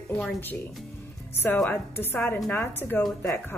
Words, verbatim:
orangey. So I decided not to go with that color.